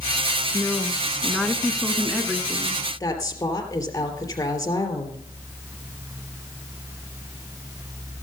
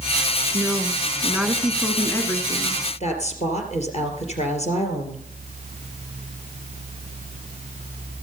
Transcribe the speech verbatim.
No, not if you told him everything. That spot is Alcatraz Island.